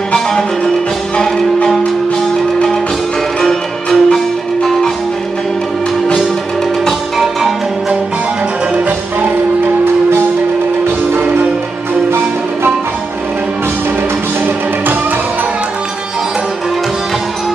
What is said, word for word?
(no speech)